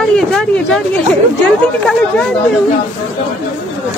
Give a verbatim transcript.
जा रही है जा रही है जा रही है जल्दी निकालो जा रही है।